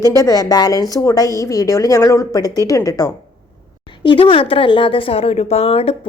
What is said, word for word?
ഇതിൻ്റെ ബാലൻസ് കൂടെ ഈ വീഡിയോയിൽ ഞങ്ങൾ ഉൾപ്പെടുത്തിയിട്ടുണ്ട് കേട്ടോ. ഇത് മാത്രമല്ലാതെ സാർ ഒരുപാട്